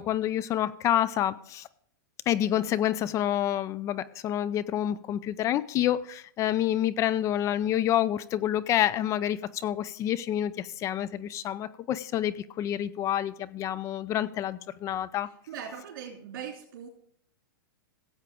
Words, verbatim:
quando io sono a casa e di conseguenza sono vabbè, sono dietro un computer anch'io, ehm, mi mi prendo la il mio yogurt, quello che è, e magari facciamo questi dieci minuti assieme se riusciamo. Ecco, questi sono dei piccoli rituali che abbiamo durante la giornata. Beh, proprio dei bei spu